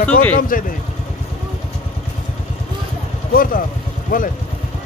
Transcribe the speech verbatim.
कोण काम चाहिए कोण था बोले